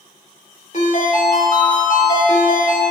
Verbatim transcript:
(no speech)